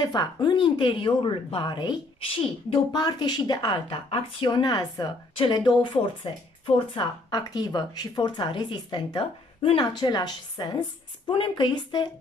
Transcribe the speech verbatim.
în interiorul barei și de o parte și de alta acționează cele două forțe, forța activă și forța rezistentă, în același sens, spunem că este